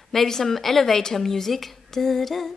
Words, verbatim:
Maybe some elevator music. Da-da.